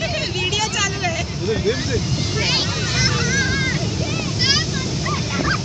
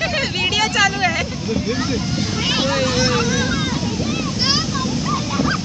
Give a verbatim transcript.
Video चालू है।